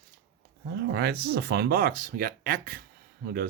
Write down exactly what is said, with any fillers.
All right, this is a fun box. We got Eck, who does